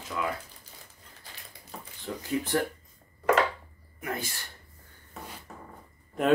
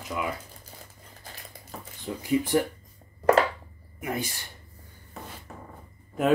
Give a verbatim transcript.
jar. So it keeps it nice.